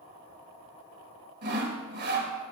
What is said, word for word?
(no speech)